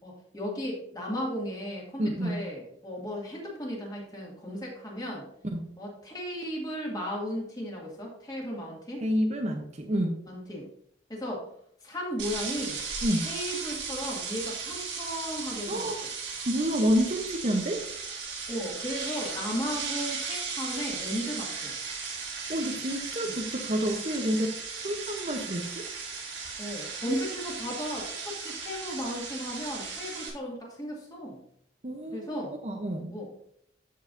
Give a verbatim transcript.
어, 여기 남아공에 응, 응, 컴퓨터에 어, 뭐 핸드폰이든 하여튼 검색하면 응. 어, 테이블 마운틴이라고 있어. 테이블 마운틴? 테이블 많지. 응, 마운틴. 그래서 산 모양이 응. 테이블처럼 위에가 평평하게 돼 있어. 뭐야, 완전 특이한데? 어, 그래서 남아공 케이프타운의 랜드마크. 어, 근데 진짜 독특하다. 어떻게 근데 설탕할 수 있지? 어, 검색해서 봐봐. 똑같이 테이블 마운틴 하면 테이블처럼 딱 생겼어. 오, 그래서 우와, 어. 어,